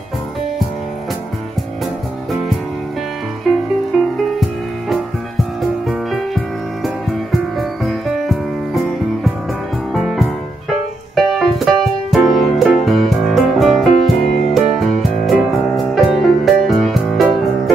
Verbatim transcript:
(no speech)